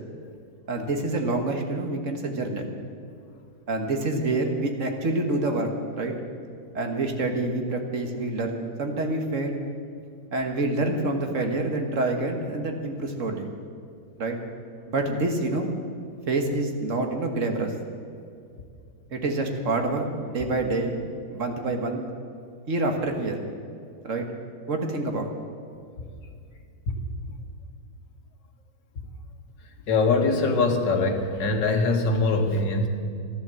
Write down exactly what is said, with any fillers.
Uh, this is a longest, you know, we can say journey. And this is where we actually do the work, right? And we study, we practice, we learn. Sometimes we fail and we learn from the failure, then try again and then improve slowly, right? But this, you know, phase is not, you know, glamorous. It is just hard work, day by day, month by month, year after year, right? What do you think about? Yeah, what you said was correct, and I have some more opinions.